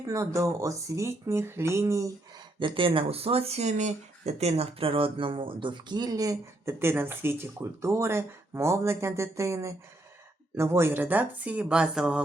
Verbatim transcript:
До освітніх ліній дитина у соціумі, дитина в природному довкіллі, дитина в світі культури, мовлення дитини, нової редакції базового